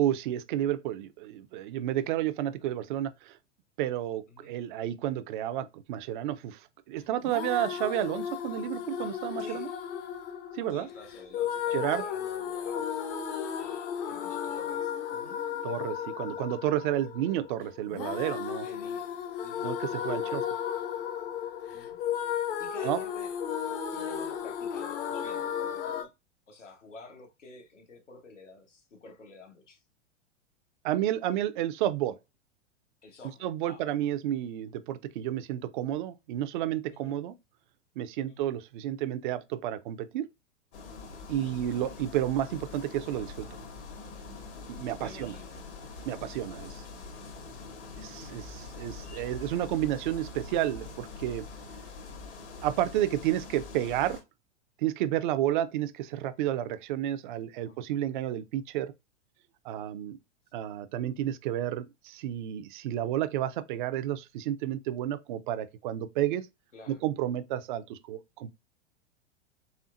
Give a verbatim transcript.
Uh, sí, es que Liverpool, eh, yo me declaro yo fanático del Barcelona, pero él ahí cuando creaba Mascherano, uf, ¿estaba todavía Xabi Alonso con el Liverpool cuando estaba Mascherano? Sí, Sí, ¿verdad? las, eh, las Gerard Torres, sí, cuando, cuando Torres era el niño Torres, el verdadero, no, no el que se fue al Chelsea, ¿no? O sea, jugarlo, ¿qué, ¿en qué deporte le das? Tu cuerpo le da mucho. A mí el, a mí el, el softball. El softball. El softball para mí es mi deporte que yo me siento cómodo, y no solamente cómodo, me siento lo suficientemente apto para competir, y, lo, y pero más importante que eso, lo disfruto. Me apasiona, me apasiona. Es, es, es, es, es una combinación especial, porque aparte de que tienes que pegar, tienes que ver la bola, tienes que ser rápido a las reacciones, al, al posible engaño del pitcher. Um, uh, también tienes que ver si, si la bola que vas a pegar es lo suficientemente buena como para que cuando pegues claro. no comprometas a tus co com